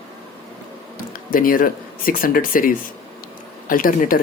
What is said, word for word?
Then here six hundred series alternator